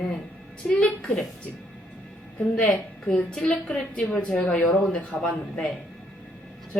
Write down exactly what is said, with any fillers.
칠리 크랩집. 근데 그 칠리 크랩집을 저희가 여러 군데 가봤는데